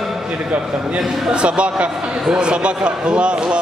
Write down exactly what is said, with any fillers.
Или как там, нет? Собака, собака, ла, ла.